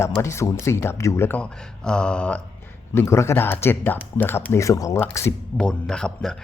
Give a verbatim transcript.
ดับมาที่ศูนย์สี่ดับอยู่แล้วก็หนึ่งกรกฎาคมเจ็ดดับนะครับในส่วนของหลักสิบบนนะครับนะ